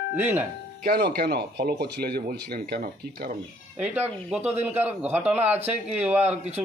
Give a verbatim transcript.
লি নাই। কেন কেন ফলো করছিল যে বলছিলেন, কেন কি কারণে? এইটা গত দিনকার ঘটনা আছে কি আর কিছু